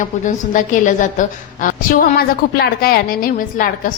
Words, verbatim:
पूजन सुद्धा केलं जातं. शिव हा माझा खूप लाडका आहे आणि नेहमीच लाडका